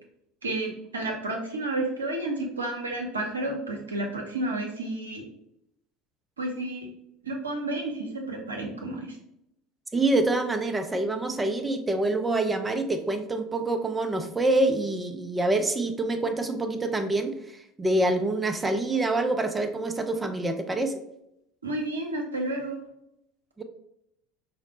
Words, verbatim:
Que a la próxima vez que vayan, si puedan ver al pájaro, pues que la próxima vez sí, pues sí lo puedan ver y sí se preparen como es. Sí, de todas maneras, ahí vamos a ir y te vuelvo a llamar y te cuento un poco cómo nos fue y, y a ver si tú me cuentas un poquito también de alguna salida o algo para saber cómo está tu familia, ¿te parece? Muy bien, hasta luego.